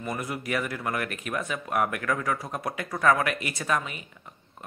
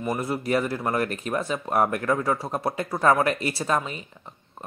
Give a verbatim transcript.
মনোযোগ দিয়া যদি তোমালোকে দেখিবা যে ব্ৰেকেটৰ ভিতৰত থকা প্ৰত্যেকটো টাৰ্মতে h এটা আমি